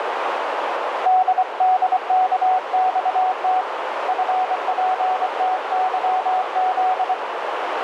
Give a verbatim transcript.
(no speech)